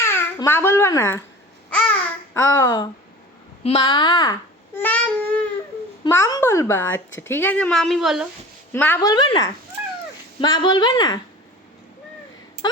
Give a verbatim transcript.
মা বলবা না? ও মা মাম বলবা, আচ্ছা ঠিক আছে মামি বলো। মা বলবে না? মা বলবে না?